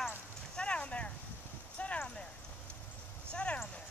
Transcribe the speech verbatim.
Sit down there. Sit down there. Sit down there.